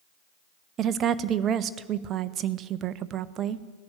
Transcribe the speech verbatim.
It has got to be risked, replied Saint Hubert abruptly.